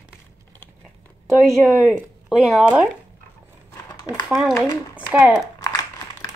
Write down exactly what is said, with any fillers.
Dojo Leonardo. And finally, this guy